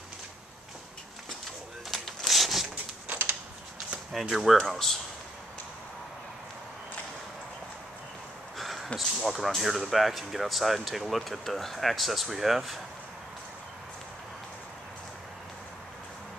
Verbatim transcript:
and your warehouse. Let's walk around here to the back and get outside and take a look at the access we have.